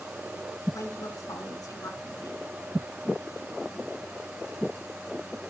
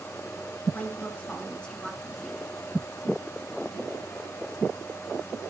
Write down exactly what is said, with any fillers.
Michael Collins Hockey Field.